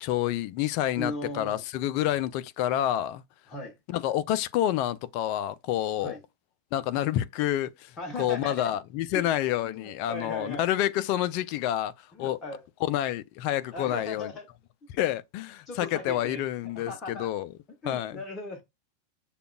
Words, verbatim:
ちょいにさいになってからの、すぐぐらいの時から、はい、なんかお菓子コーナーとかは、はい、こう、なんかなるべく、はいこう、まだ見せないように、あはいはいの、なるはい。べくその時期が、お、はい。来ない、早く来ないようにってちょっと避けて避けはいるんて。ですけど、はい。なるほど。